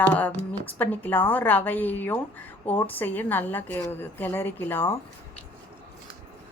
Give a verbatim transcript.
Mix பண்ணிக்கலாம். ரவையையும் ஓட்ஸையும் நல்லா கெ கிளறிக்கலாம்.